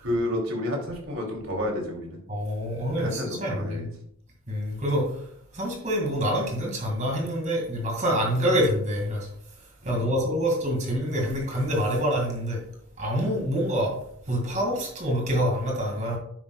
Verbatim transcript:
그렇지. 우리 한 삼십 분만 좀 더 가야 되지 우리는. 어, 오늘 진짜 얇네. 음, 그래서 삼십 분이 뭐 나는 괜찮지 않나 했는데 이제 막상 안 가게 된대. 그래서 야 너가 서울 가서 좀 재밌는 데 갔는데, 갔는데 말해봐라 했는데 아무 뭔가 무슨 팝업 스토어 몇 개 하고 안 갔다는 거야.